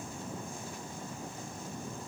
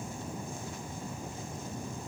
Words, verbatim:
(no speech)